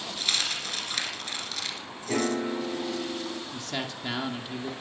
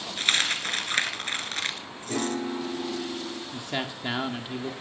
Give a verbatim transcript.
He sat down and he looked